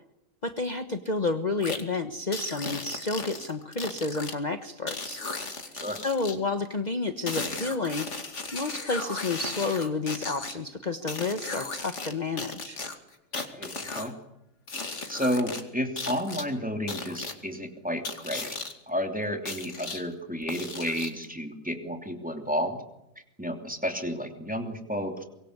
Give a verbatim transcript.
But they had to build a really advanced system and still get some criticism from experts. Uh, So, while the convenience is appealing, most places move slowly with these options because the risks are tough to manage. okay. So, if online voting just isn't quite ready, are there any other creative ways to get more people involved? You know, especially like younger folks